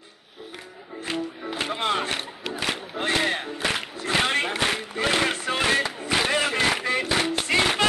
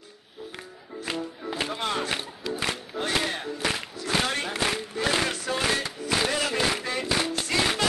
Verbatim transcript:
Come on. Oh yeah. Signori, due persone veramente